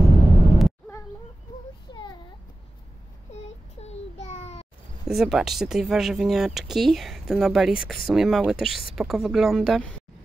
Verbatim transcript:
Zobaczcie tej warzywniaczki. Ten obelisk w sumie mały też spoko wygląda.